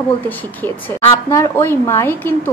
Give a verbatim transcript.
বলতে শিখিয়েছে। আপনার ওই মাই কিন্তু